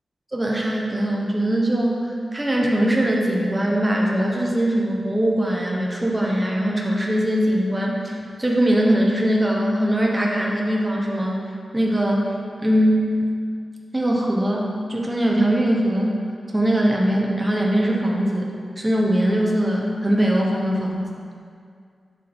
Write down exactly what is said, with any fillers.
哥本哈根，我觉得就看看城市的景观吧，主要就是些什么博物馆呀、美术馆呀，然后城市一些景观，最著名的可能就是那个很多人打卡那个地方，什么那个嗯，那个河，就中间有条运河，从那个两边，然后两边是房子，是那种五颜六色的，很北欧风的房子。